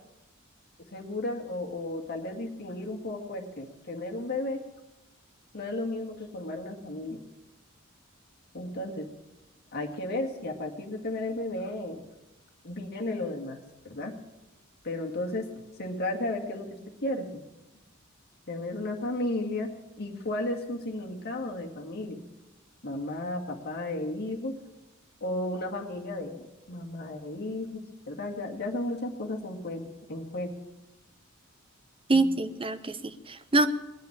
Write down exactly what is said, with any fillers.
segura o, o tal vez distinguir un poco es que tener un bebé no es lo mismo que formar una familia. Entonces, hay que ver si a partir de tener el bebé viene lo demás, ¿verdad? Pero entonces, centrarse a ver qué es lo que usted quiere. ¿Sí? Tener una familia y cuál es su significado de familia. Mamá, papá e hijos, o una familia de mamá e hijos, ¿verdad? Ya, ya son muchas cosas en juego. En juego. Sí, sí, claro que sí. No,